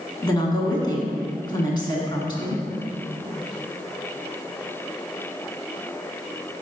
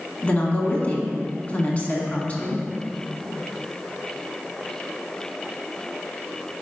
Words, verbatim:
Then I'll go with you, Clementi said abruptly.